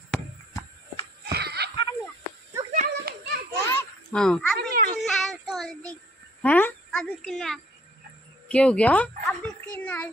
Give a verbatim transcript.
हाँ है, अभी क्या हो गया? अभी